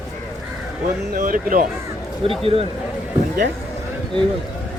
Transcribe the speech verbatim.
ഒന്ന് ഒരു കിലോ ഒരു കിലോ അഞ്ച് എഴുപത്